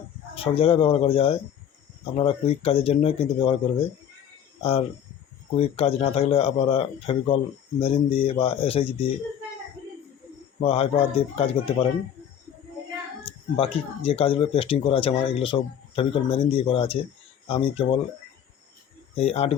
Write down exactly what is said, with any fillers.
সব জায়গায় ব্যবহার করা যায়। আপনারা কুইক কাজের জন্য কিন্তু ব্যবহার করবে। আর কুইক কাজ না থাকলে আপনারা ফেভিকল মেরিন দিয়ে বা এসএইচ দিয়ে বা হাইপার দিয়ে কাজ করতে পারেন। বাকি যে কাজগুলো পেস্টিং করা আছে আমার, এগুলো সব ফেভিকল মেরিন দিয়ে করা আছে। আমি কেবল এই আট